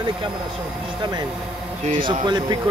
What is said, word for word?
Le camere sono giustamente, sì, ci sono quelle piccole